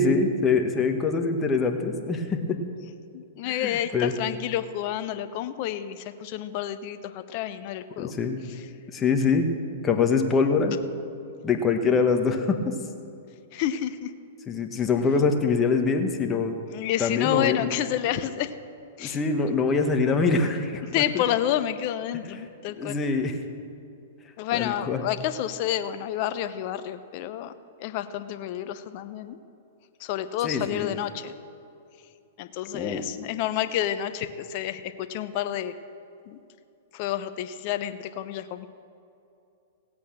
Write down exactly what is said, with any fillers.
sí, se, se ven cosas interesantes. Eh, estás Pero, tranquilo jugando a la compu y se escuchan un par de tiritos atrás y no era el juego. sí, sí, sí, capaz es pólvora de cualquiera de las dos. Si, si, si son fuegos artificiales, bien, si no, Y si también no, no bueno, ¿qué voy, se le hace? sí, no, no voy a salir a mirar. Sí, por las dudas me quedo adentro, tal cual. Sí, Bueno, tal cual. acá sucede, bueno, hay barrios y barrios, pero es bastante peligroso también. Sobre todo Sí, salir de sí. noche. Entonces, es Uh, normal que de noche se escuche un par de fuegos artificiales, entre comillas,